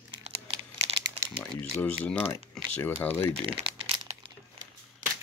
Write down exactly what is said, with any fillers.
I might use those tonight and see what how they do.